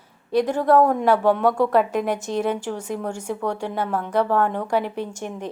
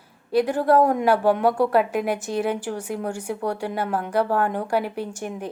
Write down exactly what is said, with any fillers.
ఎదురుగా ఉన్న బొమ్మకు కట్టిన చీరను చూసి మురిసిపోతున్న మంగభాను కనిపించింది.